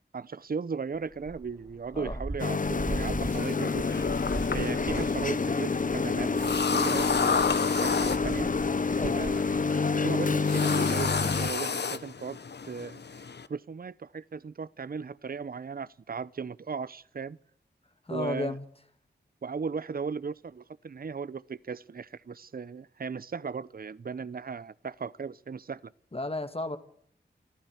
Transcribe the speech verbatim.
عن شخصيات صغيرة كده بي بيقعدوا آه. يحاولوا يعبّروا يعبّر قضية هي أكيد الفراعنة كمان لازم تقعد رسومات وحاجات لازم تقعد تعملها بطريقة معيّنة عشان تعدّي وما تقعش، فاهم؟ آه و جامد. وأول واحد هو اللي بيوصل لخط النهاية هو اللي بياخد الكاس في الآخر، بس هي مش سهلة برضه، هي تبان إنها تافهة وكده بس هي مش سهلة. لا، لا، هي صعبة.